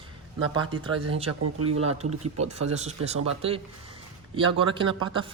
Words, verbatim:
Na parte de trás a gente já concluiu lá tudo que pode fazer a suspensão bater. E agora aqui na parte da frente